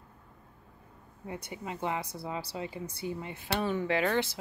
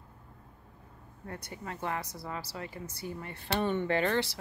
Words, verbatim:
I'm going to take my glasses off so I can see my phone better. So